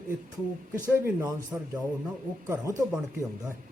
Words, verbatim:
ਇੱਥੋਂ ਕਿਸੇ ਵੀ ਨਾਨਸਰ ਜਾਓ ਨਾ, ਉਹ ਘਰਾਂ ਤੋਂ ਬਣ ਕੇ ਆਉਂਦਾ ਹੈ।